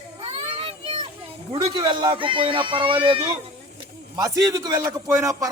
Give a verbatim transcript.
గుడికి వెళ్ళకపోయినా పర్వాలేదు, మసీదుకు వెళ్ళకపోయినా పర్వాలేదు.